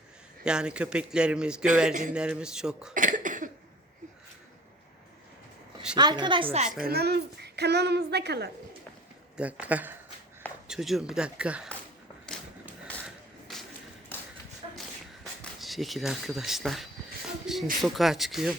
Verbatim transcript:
Yani köpeklerimiz, güvercinlerimiz çok. Arkadaşlar kanalımız, kanalımızda kalın. Bir dakika. Çocuğum bir dakika. Şekil arkadaşlar. Şimdi sokağa çıkıyorum.